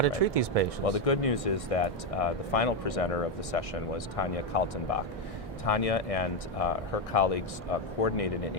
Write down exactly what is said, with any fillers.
to right. treat these patients? Well, the good news is that uh, the final presenter of the session was Tanya Kaltenbach. Tanya and uh, her colleagues uh, coordinated an